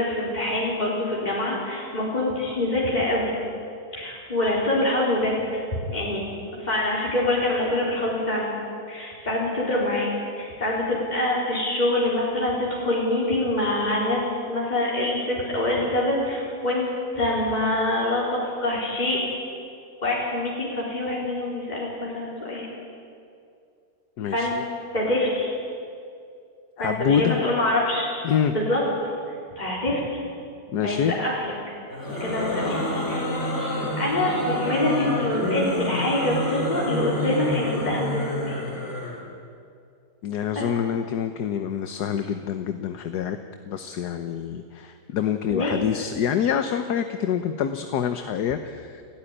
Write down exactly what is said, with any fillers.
في امتحاني برضه في الجامعة ما كنتش مذاكرة قوي، ولسبب الحظ زاد يعني. فانا عشان كده بقولك انا مؤمنة بالحظ فعلا. ساعات بتضرب معاك، ساعات بتبقى في الشغل مثلا تدخل ميتنج مع ناس مثلا ال ستة او ال سبعة، وانت ما لا تفقه شيء وقاعد في الميتنج، ففي واحد منهم يسألك مثلا سؤال فانت ماشي. تفتي، فانت مش هينفع حبودة. تقول ما اعرفش. امم. بالظبط، فهتفتي ماشي. فيسقف لك. لكن انا متفتيش. انا مؤمنة ان الحاجة الثقة اللي قدامك هيصدقها مية في المية. يعني بس أظن إن أنت ممكن يبقى من السهل جدا جدا خداعك، بس يعني ده ممكن يبقى ليه؟ حديث، يعني عشان حاجات كتير ممكن تلبس قيمة وهي مش حقيقية.